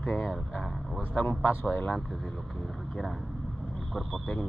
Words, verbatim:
o está un paso adelante de lo que requiera el cuerpo técnico.